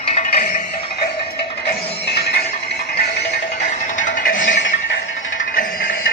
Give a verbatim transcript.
(no speech)